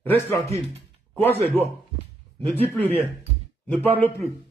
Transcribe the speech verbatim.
Reste tranquille. Croise les doigts. Ne dis plus rien. Ne parle plus.